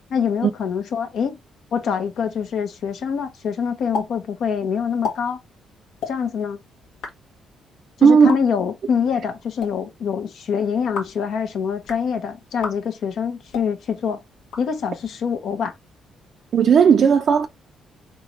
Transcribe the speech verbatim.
那有没有嗯。可能说，诶，我找一个就是学生的，学生的费用会不会没有那么高，这样子呢？就是他嗯。们有毕业的，就是有有学营养学还是什么专业的，这样子一个学生去去做，一个小时十五欧吧。我觉得你这个方